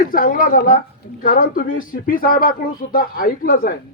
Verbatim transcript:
चांगला झाला, कारण तुम्ही सीपी साहेबांकडून सुद्धा ऐकलंच आहे